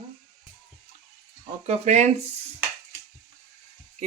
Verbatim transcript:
Okay friends.